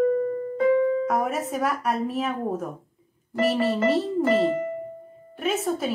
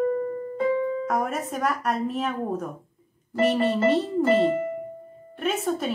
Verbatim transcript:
Ahora se va al mi agudo. Mi, mi, mi, mi. Re sostenido.